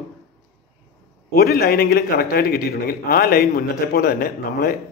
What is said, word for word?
ഒരു ലൈനെങ്കിലും കറക്റ്റായിട്ട് കിട്ടിയിട്ടുണ്ടെങ്കിൽ ആ ലൈൻ മുന്നത്തെ പോലെ തന്നെ നമ്മളെ